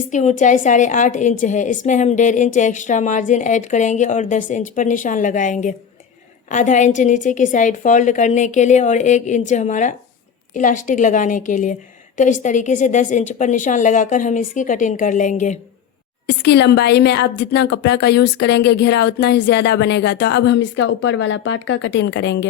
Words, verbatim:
इसकी ऊंचाई साढ़े आठ इंच है। इसमें हम डेढ़ इंच एक्स्ट्रा मार्जिन ऐड करेंगे और दस इंच पर निशान लगाएंगे। आधा इंच नीचे की साइड फोल्ड करने के लिए और एक इंच हमारा इलास्टिक लगाने के लिए। तो इस तरीके से दस इंच पर निशान लगाकर हम इसकी कटिंग कर लेंगे। इसकी लंबाई में आप जितना कपड़ा का यूज़ करेंगे घेरा उतना ही ज़्यादा बनेगा। तो अब हम इसका ऊपर वाला पार्ट का कटिंग करेंगे।